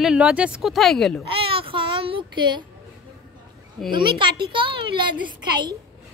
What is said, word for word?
লজেস কোথায় গেল? এই খাওয়া মুখে তুমি কাটি খাও, আমি লজেস খাই।